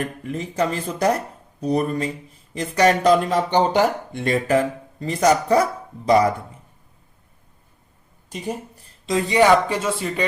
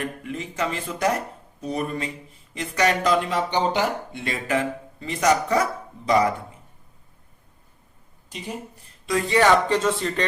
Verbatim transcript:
का मीन्स होता है पूर्व में, इसका एंटोनिम आपका होता है लेटर, मीन्स आपका बाद में। ठीक है, तो ये आपके जो सीटेड